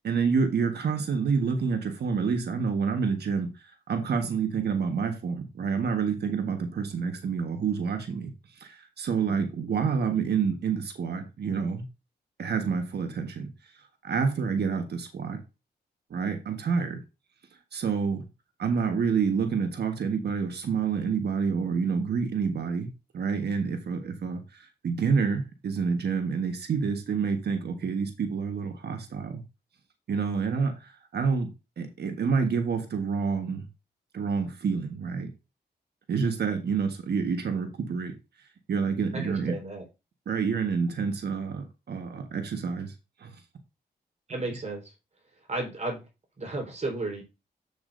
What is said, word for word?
And then you're you're constantly looking at your form. At least I know when I'm in the gym, I'm constantly thinking about my form, right? I'm not really thinking about the person next to me or who's watching me. So like while I'm in in the squat, you know, it has my full attention. After I get out the squat, right, I'm tired. So I'm not really looking to talk to anybody or smile at anybody or you know greet anybody, right? And if a if a beginner is in a gym and they see this, they may think, okay, these people are a little hostile, you know. And I I don't. It, it might give off the wrong the wrong feeling, right? It's just that you know so you're, you're trying to recuperate. You're like in- I you're in, understand that. right. You're in an intense uh, uh exercise. That makes sense. I I I'm similar to you.